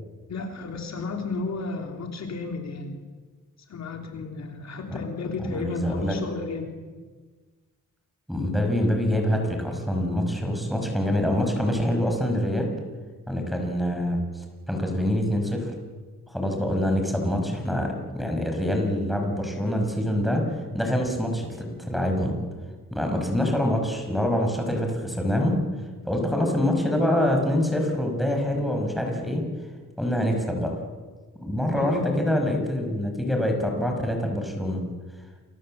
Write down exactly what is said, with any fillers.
لا بس سمعت ان هو ماتش جامد يعني. سمعت ان حتى امبابي تقريبا بص اقول عامل لك، شغل جامد. مبابي مبابي جايب هاتريك اصلا. الماتش بص الماتش كان جامد، او الماتش كان ماشي حلو اصلا للريال. يعني كان كان كسبانين اتنين صفر. خلاص بقى قلنا نكسب ماتش احنا. يعني الريال لعب برشلونة السيزون ده، ده خامس ماتش تل- تلعبهم. ما, ما كسبناش ولا ماتش، الاربع ماتشات اللي فاتت خسرناهم. فقلت خلاص الماتش ده بقى اتنين صفر والبداية حلوة ومش عارف ايه. قلنا هنكسب بقى. مرة واحدة كده لقيت النتيجة بقت اربعة تلاتة لبرشلونة.